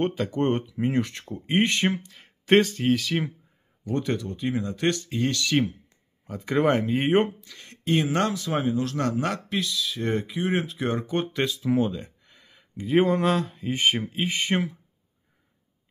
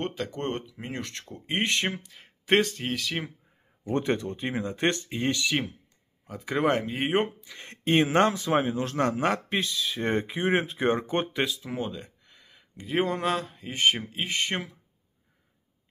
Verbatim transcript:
вот такую вот менюшечку. Ищем тест eSIM. Вот это вот именно тест eSIM. Открываем ее. И нам с вами нужна надпись Current ку ар код Test Mode. Где она? Ищем, ищем.